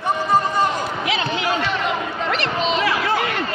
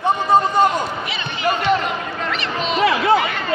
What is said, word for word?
Double, double, double. Get him, hands. Bring it.